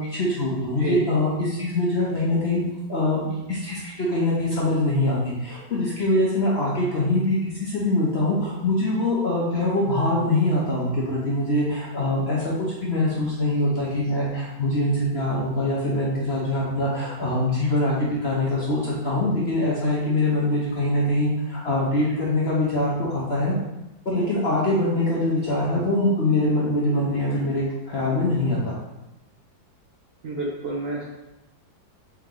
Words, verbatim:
पीछे छोड़ दूँ कि अ, इस चीज़ में जो है कहीं न कहीं अ, इस चीज़ की जो कहीं न कहीं समझ नहीं आती। तो जिसकी वज़ह से मैं आगे कहीं भी किसी से भी मिलता हूँ, मुझे वो अ, जो है वो भाव नहीं आता उनके प्रति। मुझे अ, ऐसा कुछ भी महसूस नहीं होता कि मैं मुझे इनसे प्यार होगा या फिर मैं इनके साथ जो है अपना अ, जीवन आगे बिताने का सोच सकता हूँ। लेकिन ऐसा है कि मेरे मन में जो कहीं न कहीं अ, डेट करने का विचार तो आता है, पर लेकिन आगे बढ़ने का जो विचार है वो मेरे मन मेरे मन में या फिर मेरे ख़्याल में नहीं आता। बिल्कुल, मैं